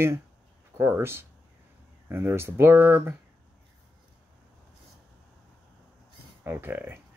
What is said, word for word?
of course. And there's the blurb. Okay.